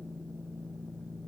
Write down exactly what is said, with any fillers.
(no speech)